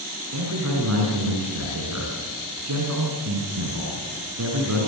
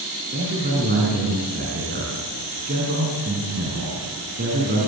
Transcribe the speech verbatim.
Everybody likes a douchebag at first. Jekyll and Smithall. Everybody